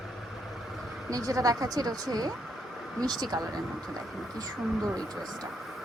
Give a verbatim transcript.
Next যেটা দেখাচ্ছি এটা হচ্ছে মিষ্টি কালারের মধ্যে, দেখেন কি সুন্দর এই ড্রেসটা।